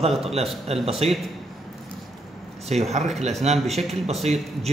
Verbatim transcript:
الضغط البسيط سيحرك الأسنان بشكل بسيط جدا.